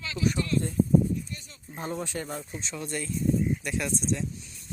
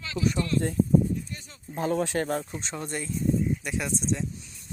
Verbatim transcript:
খুব সহজে ভালোবাসে বা খুব সহজেই দেখা যাচ্ছে যে